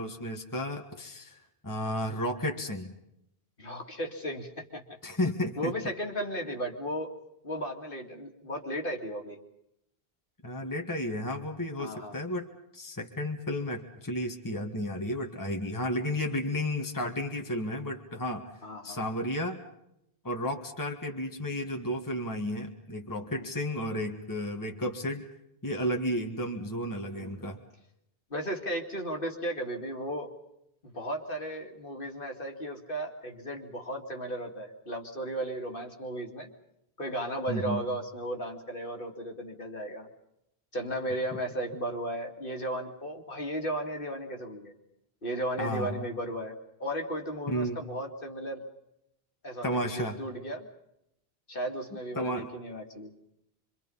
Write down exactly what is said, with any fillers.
उसमें इसका rocket Singh. Rocket Singh वो भी सेकंड फिल्म नहीं थी, बट वो वो बाद में लेट, बहुत लेट आई थी वो भी। लेट आई है, हाँ वो भी हो सकता हाँ है, बट सेकंड फिल्म एक्चुअली इसकी याद नहीं आ रही है, बट आएगी हाँ। लेकिन ये बिगनिंग स्टार्टिंग की फिल्म है, बट हाँ हाँ हाँ। सांवरिया और रॉक स्टार के बीच में ये जो दो फिल्म आई हैं, एक रॉकेट सिंह और एक वेकअप सिड, ये अलग ही एकदम जोन अलग है इनका। वैसे इसका एक चीज नोटिस किया कभी भी, वो बहुत सारे मूवीज में ऐसा है कि उसका एग्जैक्ट बहुत सिमिलर होता है। लव स्टोरी वाली रोमांस मूवीज में कोई गाना बज रहा हम्म। होगा, उसमें वो डांस करेगा और रोते रोते निकल जाएगा। चन्ना मेरेया में ऐसा एक बार हुआ है। ये जवानी, ओ भाई ये जवानी है दीवानी कैसे भूल गए, ये जवानी है दीवानी में हाँ। एक बार हुआ है। और एक कोई तो मूवी में उसका हम्म। बहुत सिमिलर ऐसा होता है कि तमाशा। दिल टूट गया, शायद उसमें भी मैंने तमा देखी नहीं है एक्चुअली।